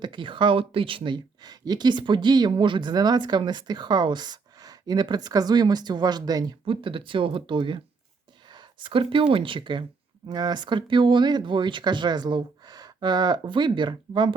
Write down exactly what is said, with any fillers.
такий хаотичний. Якісь події можуть зненацька внести хаос і непредсказуємость у ваш день. Будьте до цього готові. Скорпіончики. Скорпіони, двоєчка жезлов. Вибір. Вам